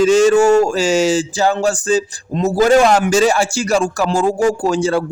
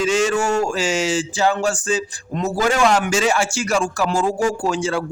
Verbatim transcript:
rero cyangwa se umugore wa mbere akigaruka mu rugo kongera